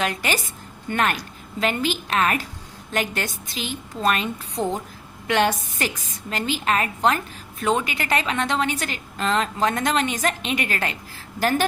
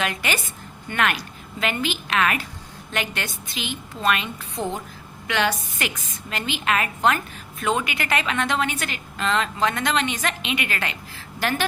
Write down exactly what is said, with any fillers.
result is nine. When we add like this three point four plus six, when we add one float data type, another one is a uh, another one is a int data type, then the